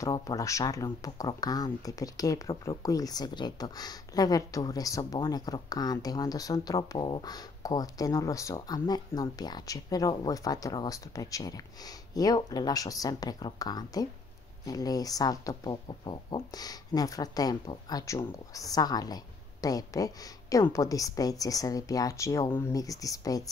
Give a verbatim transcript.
troppo lasciarle un po' croccanti, perché è proprio qui il segreto. Le verdure sono buone e croccanti, quando sono troppo cotte, non lo so, a me non piace, però voi fatelo a vostro piacere. Io le lascio sempre croccanti, le salto poco poco. Nel frattempo aggiungo sale, pepe e un po' di spezie se vi piace. Io ho un mix di spezie